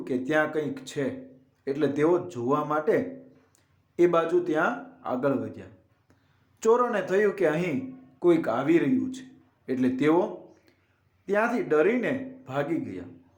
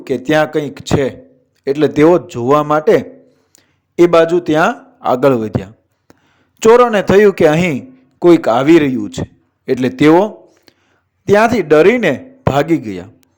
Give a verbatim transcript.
કે ત્યાં કંઈક છે, એટલે તેઓ જોવા માટે એ બાજુ ત્યાં આગળ વધ્યા. ચોરોને થયું કે અહીં કોઈક આવી રહ્યું છે, એટલે તેઓ ત્યાંથી ડરીને ભાગી ગયા.